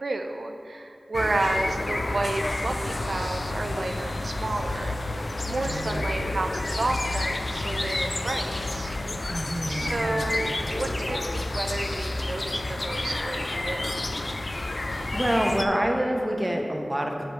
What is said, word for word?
True. Whereas the white, fluffy clouds are lighter and smaller. More sunlight bounces off them, so they look bright. So, what type of weather do you notice the most where you live? Well, where I live, we get a lot of